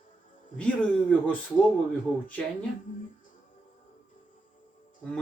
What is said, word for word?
вірою в Його Слово, в Його вчення,